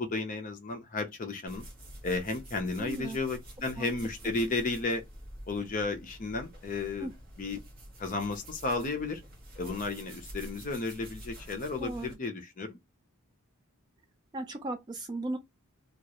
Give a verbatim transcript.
Bu da yine en azından her çalışanın, eee, hem kendine Hı hı. ayıracağı vakitten hem müşterileriyle olacağı işinden, eee, Hıh. bir kazanmasını sağlayabilir. E, bunlar yine üstlerimize önerilebilecek şeyler Doğru. olabilir diye düşünüyorum. Ya, çok haklısın. Bunu